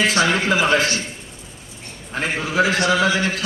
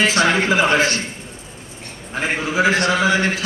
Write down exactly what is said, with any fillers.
सांगितलं मगाशी आणि दुर्गडे सरांना त्यांनी